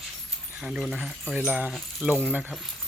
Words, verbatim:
ดูนะฮะเวลาลงนะครับ